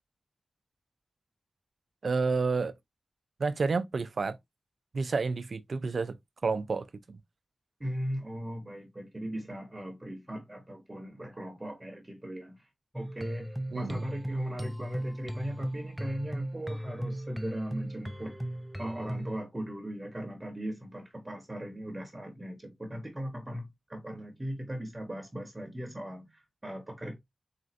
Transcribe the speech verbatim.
Eee, ngajarnya privat, bisa individu, bisa kelompok gitu. Hmm, oh baik-baik. Jadi bisa eh, privat ataupun berkelompok kayak gitu ya. Oke, Mas Mhm. Atarik juga menarik banget ya ceritanya, tapi ini kayaknya aku harus segera menjemput eh, orang tuaku dulu ya, karena tadi sempat ke pasar, ini udah saatnya jemput. Nanti kalau kapan-kapan lagi kita bisa bahas-bahas lagi ya soal eh, pekerjaan